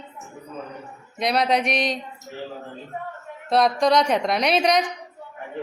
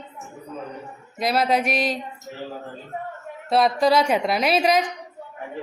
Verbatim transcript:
જય માતાજી. તો આજ તો રથયાત્રા ને મિત્રાજ?